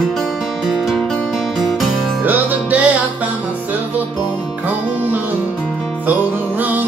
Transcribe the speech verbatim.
The other day I found myself up on the corner, thought